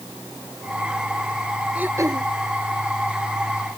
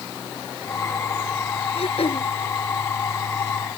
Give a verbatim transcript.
(no speech)